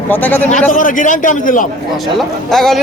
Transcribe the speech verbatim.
কথা কথা গ্যারান্টি আমি দিলাম মাশাআল্লাহ।